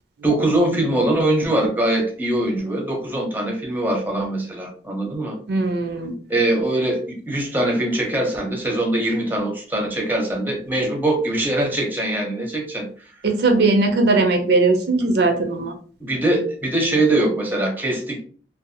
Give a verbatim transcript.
dokuz on filmi olan oyuncu var. Gayet iyi oyuncu böyle. dokuz on tane filmi var falan mesela. Anladın mı? Hmm. E, öyle yüz tane film çekersen de sezonda yirmi tane otuz tane çekersen de mecbur bok gibi şeyler çekeceksin yani. Ne çekeceksin? E tabii ne kadar emek verirsin ki zaten ona. Bir de bir de şey de yok mesela kestik